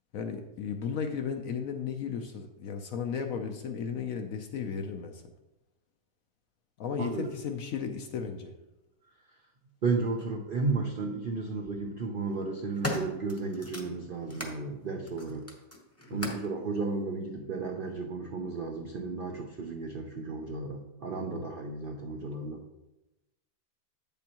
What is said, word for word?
Yani e, bununla ilgili ben elimden ne geliyorsa yani sana ne yapabilirsem elimden gelen desteği veririm ben sana. Ama yeter ki Abi sen bir şeyler iste bence. bence oturup en baştan ikinci sınıftaki bütün konuları seninle gözden geçirmemiz lazım abi, ders olarak. Ondan sonra hocalarla bir gidip beraberce konuşmamız lazım. Senin daha çok sözün geçer çünkü hocalara. Aran da daha iyi zaten hocalarla.